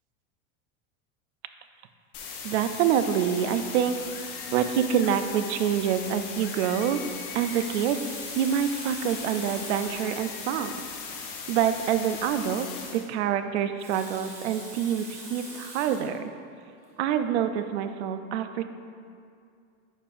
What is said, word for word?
Definitely. I think let you connect with changes as you grow. As a kid, you might focus on the adventure and songs. But as an adult, the character struggles and themes hit harder. I've noticed myself after